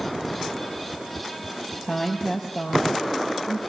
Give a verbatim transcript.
Time passed on.